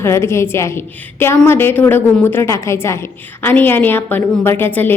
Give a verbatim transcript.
हळद घ्यायची आहे, त्यामध्ये थोडं गोमूत्र टाकायचं आहे आणि याने आपण उंबरठ्याचं लेप